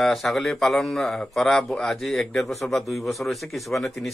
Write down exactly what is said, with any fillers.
ছাগলী পালন কৰা আজি এক ডেৰ বছৰ বা দুই বছৰ হৈছে, কিছুমানে তিনি